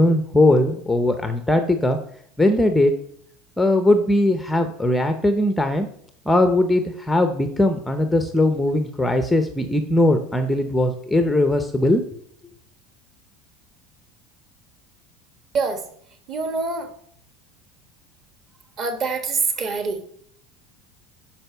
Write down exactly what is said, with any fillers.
hole over Antarctica when they did, uh, would we have reacted in time, or would it have become another slow moving crisis we ignored until it was irreversible? Yes, you know, uh, that's scary.